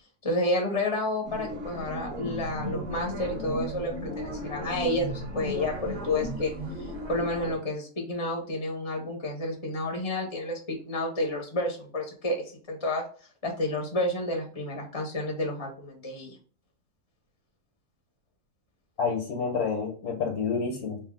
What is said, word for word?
Entonces ella lo regrabó para que pues ahora la, los máster y todo eso le pertenecieran a ella. Entonces pues ella, por tú ves que por lo menos en lo que es Speak Now tiene un álbum que es el Speak Now original, tiene el Speak Now Taylor's Version. Por eso es que existen todas las Taylor's Version de las primeras canciones de los álbumes de ella. Ahí sí me enredé, me perdí durísimo.